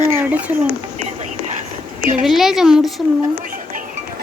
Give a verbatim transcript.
அடிச்சிருவோம். இந்த வில்லேஜை முடிச்சிடணும்.